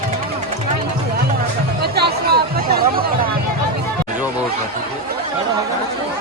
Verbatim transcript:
જો બહુ ટ્રાફિક